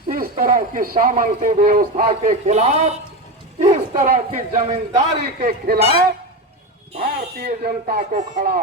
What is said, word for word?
इस तरह की सामंती व्यवस्था के खिलाफ, इस तरह की जमींदारी के खिलाफ भारतीय जनता को खड़ा